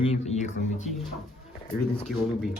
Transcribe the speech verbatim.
Їхали ті віденські голубі.